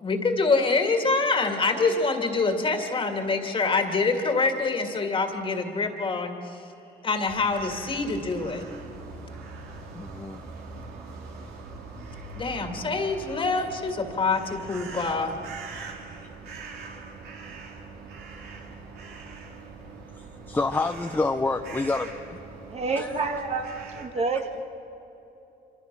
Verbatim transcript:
We could do it anytime. I just wanted to do a test run to make sure I did it correctly, and so y'all can get a grip on kind of how to see to do it. Mm-hmm. Damn, Sage left. She's a party pooper. So how's this gonna work? We gotta. Hey, good.